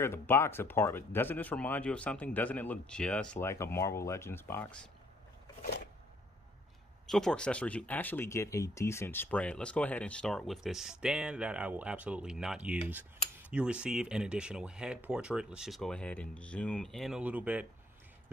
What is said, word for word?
the box apart, but doesn't this remind you of something? Doesn't it look just like a Marvel Legends box? So for accessories, you actually get a decent spread. Let's go ahead and start with this stand that I will absolutely not use. You receive an additional head portrait. Let's just go ahead and zoom in a little bit.